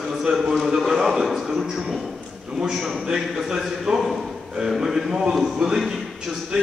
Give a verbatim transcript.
На себе повинно взяти раду і скажу чому. Тому що декілька сесій тому ми відмовили в великій частині